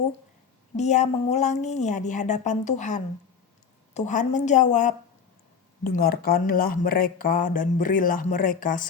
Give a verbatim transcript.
dia mengulanginya di hadapan Tuhan. Tuhan menjawab, "Dengarkanlah mereka dan berilah mereka